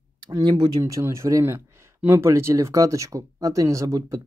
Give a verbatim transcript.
Не будем тянуть время. Мы полетели в каточку, а ты не забудь подписаться.